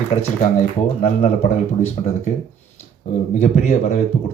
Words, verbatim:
கிடைச்சிருக்காங்க. இப்போது நல்ல நல்ல படங்கள் ப்ரொடியூஸ் பண்ணுறதுக்கு மிகப்பெரிய வரவேற்பு கொடுத்து